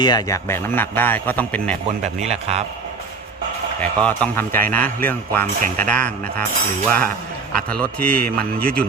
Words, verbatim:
อยากแบกน้ำหนักได้ก็ต้องเป็นแหนบบนแบบนี้แหละครับแต่ก็ต้องทำใจนะเรื่องความแข็งกระด้างนะครับหรือว่าอรรถรสที่มันยืดหยุ่น